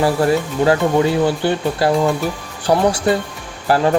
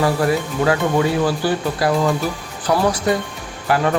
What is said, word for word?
ମାନଙ୍କରେ ବୁଢ଼ାଠୁ ବୁଢ଼ୀ ହୁଅନ୍ତୁ ଟୋକା ହୁଅନ୍ତୁ ସମସ୍ତେ କାନର